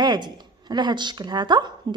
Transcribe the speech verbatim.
هادي على هذا الشكل هذا.